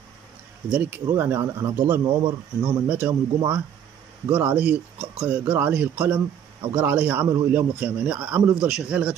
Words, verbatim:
لذلك روي عن عن عبد الله بن عمر انه من مات يوم الجمعه جرى عليه جرى عليه القلم او جرى عليه عمله الى يوم القيامه، يعني عمله يفضل شغال لغايه